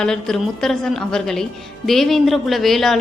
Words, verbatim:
திரு முத்தரசன் அவர்களை தேவேந்திரகுல வேளாளர்